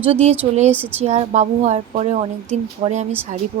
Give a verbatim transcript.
পুজো দিয়ে চলে এসেছি আর বাবু হওয়ার পরে অনেক দিন পরে আমি শাড়ি